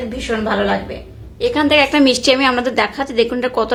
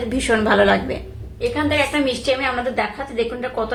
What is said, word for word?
ভীষণ ভালো লাগবে। এখান থেকে একটা মিষ্টি আমি আপনাদের দেখাচ্ছি, দেখুন এটা কত